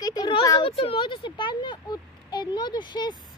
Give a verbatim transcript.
искайте ли палци? Розовото може да се падне от едно до шест.